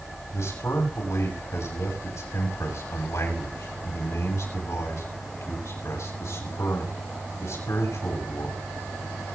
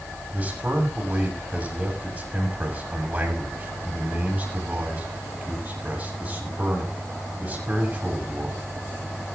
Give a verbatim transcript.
This firm belief has left its impress on language and the names devised to express the supernal, the spiritual world.